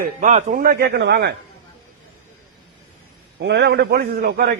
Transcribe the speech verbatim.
வா சொன்னா கேட்கணும். வாங்க உங்களை கொண்டு போலீஸ் ஸ்டேஷன்ல உட்கார